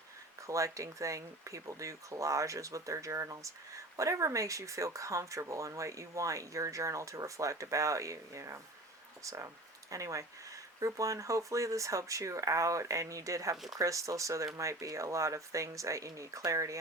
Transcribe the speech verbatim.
collecting thing. People do collages with their journals. Whatever makes you feel comfortable and what you want your journal to reflect about you, you know. So, anyway, group one, hopefully this helped you out, and you did have the crystal, so there might be a lot of things that you need clarity on.